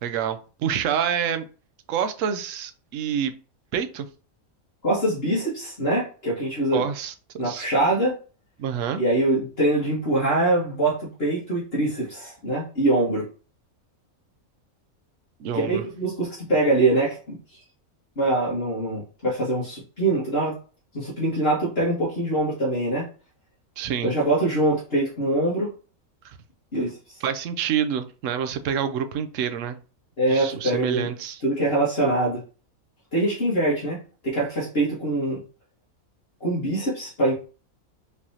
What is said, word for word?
Legal. Puxar é costas e peito? Costas, bíceps, né? Que é o que a gente usa na Costas. puxada. Aham. E aí o treino de empurrar, bota o peito e tríceps, né? E ombro. E Que é meio que ombro. os músculos que tu pega ali, né? Que, ah, não, não- tu vai fazer um supino, tu dá uma- um supino inclinado, tu pega um pouquinho de ombro também, né? Então Sim. já boto junto, peito com ombro e tríceps. Faz sentido, né? Você pegar o grupo inteiro, né? É, Dos tu os pega ali semelhantes. tudo que é relacionado. Tem gente que inverte, né? Tem cara que faz peito com, com bíceps, pra